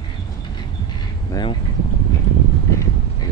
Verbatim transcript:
Thấy không?